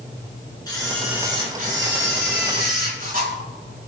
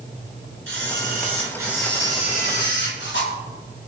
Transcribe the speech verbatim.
(no speech)